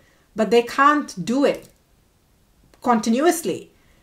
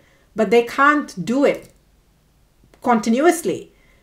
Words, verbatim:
but they can't do it continuously.